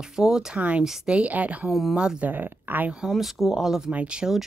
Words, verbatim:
full-time stay-at-home mother. I homeschool all of my children.